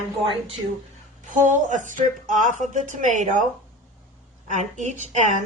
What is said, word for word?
I'm going to pull a strip off of the tomato on each end.